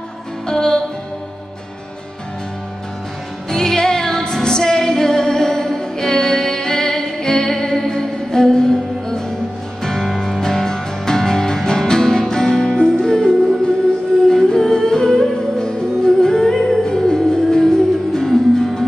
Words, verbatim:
The entertainer, yeah, yeah, oh, oh.